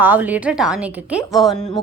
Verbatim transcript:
పావు litre టానిక్కి one